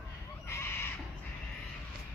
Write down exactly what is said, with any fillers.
(no speech)